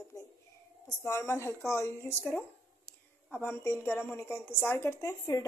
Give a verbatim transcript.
नहीं, बस नॉर्मल हल्का ऑयल यूज़ करो। अब हम तेल गर्म होने का इंतज़ार करते हैं, फिर